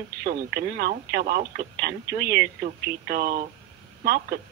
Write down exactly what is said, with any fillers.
Phụng kính máu châu báu cực thánh Chúa Giêsu Kitô, máu cực